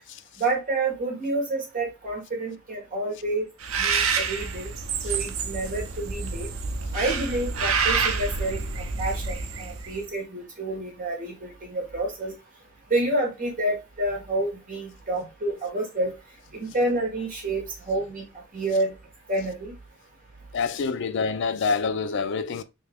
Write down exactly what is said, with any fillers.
But uh, good news is that confidence can always be rebuilt, so it's never to be late. I believe practicing a self-compassion uh, plays a huge role in uh, rebuilding a process. Do you agree that uh, how we talk to ourselves internally shapes how we appear externally? Absolutely, the inner dialogue is everything.